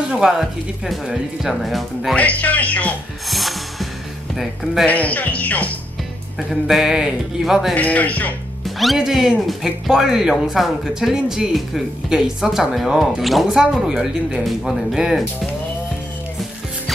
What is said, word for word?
패션쇼가 디디피에서 열리잖아요. 근데 패션쇼. 네, 근데 패션쇼. 네, 근데 이번에는 패션쇼. 한예진 백벌 영상 그 챌린지 그 이게 있었잖아요. 영상으로 열린대요 이번에는.